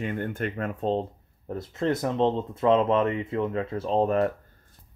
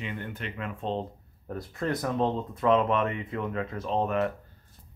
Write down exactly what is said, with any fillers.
the intake manifold that is pre-assembled with the throttle body, fuel injectors, all that.